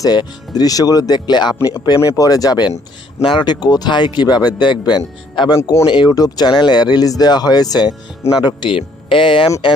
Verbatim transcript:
দৃশ্যগুলো দেখলে আপনি প্রেমে পড়ে যাবেন। নাটকটি কোথায় কিভাবে দেখবেন এবং কোন ইউটিউব চ্যানেলে রিলিজ দেওয়া হয়েছে নাটকটি এ এম